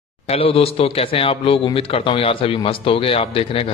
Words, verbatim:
Hello दोस्तों, कैसे हैं आप लोग। उम्मीद करता हूँ यार सभी मस्त हो गए। आप देख रहे हैं